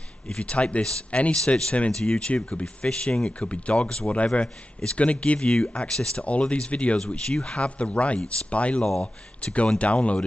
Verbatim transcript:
If you type this, any search term into YouTube, it could be fishing, it could be dogs, whatever, it's going to give you access to all of these videos which you have the rights by law to go and download